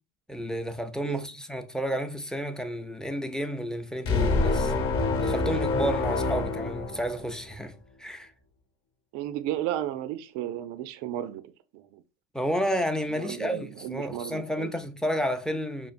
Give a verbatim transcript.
اللي دخلتهم مخصوص عشان اتفرج عليهم في السينما كان الاند جيم والانفينيتي وور بس. دخلتهم اجبار مع اصحابي كمان، ما كنتش عايز اخش يعني. اند جيم، لا انا ماليش في ماليش في مارفل يعني. هو انا يعني ماليش مارفل ما قوي، بحبش خصوصا مارفل فاهم انت خالص. عشان تتفرج على فيلم